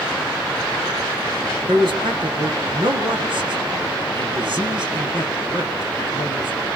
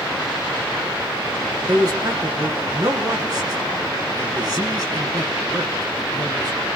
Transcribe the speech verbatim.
There was practically no water system, and disease and death lurked at almost